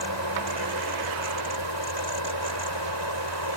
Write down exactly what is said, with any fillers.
(no speech)